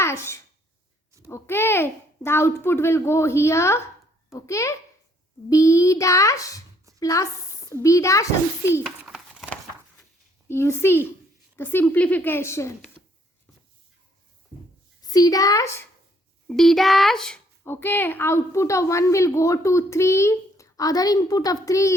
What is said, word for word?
dash. Okay, the output will go here. Okay, B dash plus B dash and C. You see the simplification. C dash, D dash. Okay, output of one will go to three. Other input of three